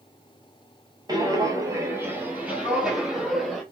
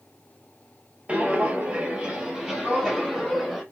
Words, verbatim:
(no speech)